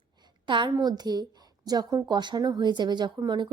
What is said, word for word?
তার মধ্যে যখন কষানো হয়ে যাবে, যখন মনে